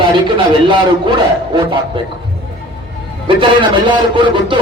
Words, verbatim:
ತಾರೀಕು ನಾವೆಲ್ಲರೂ ಕೂಡ ಓಟ್ ಹಾಕ್ಬೇಕು. ಮಿತ್ರರೇ, ನಮ್ಮೆಲ್ಲರೂ ಕೂಡ ಗೊತ್ತು